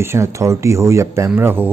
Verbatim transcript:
authority हो या पैमरा हो